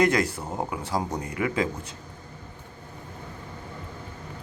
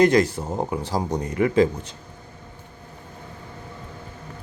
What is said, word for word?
빼져 있어. 그럼 삼분의 일을 빼보지.